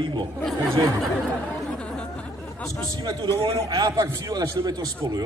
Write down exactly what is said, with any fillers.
jídlo. Takže zkusíme tu dovolenou a já pak přijdu a začneme to spolu, jo?